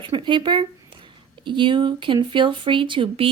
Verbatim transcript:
parchment paper, you can feel free to be